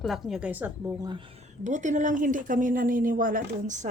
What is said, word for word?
bulaklak niya guys at bunga. Buti na lang hindi kami naniniwala doon sa